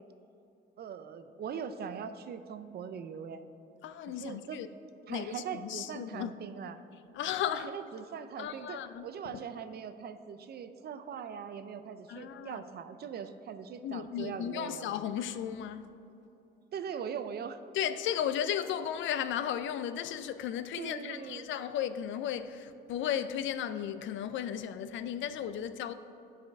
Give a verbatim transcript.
呃，我有想要去中国旅游耶，啊，可你想去是就还还在哪个城纸上市吗？谈兵啦，啊还在纸上谈兵，对，我啊，就完全还没有开始去策划呀，也没有开始去啊，调查，就没有开始去你找资料你你之类的。用小红书吗？对对，我用我用，对，这个我觉得这个做攻略还蛮好用的，但是是可能推荐餐厅对，上会可能会不会推荐到你可能会很喜欢的餐厅，但是我觉得交